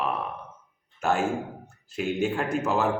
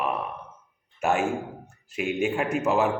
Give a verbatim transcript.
আ তাই সেই লেখাটি পাওয়ার